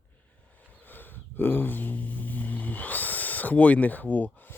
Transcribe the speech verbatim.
хвойних во,